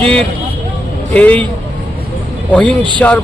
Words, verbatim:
এই অহিংসার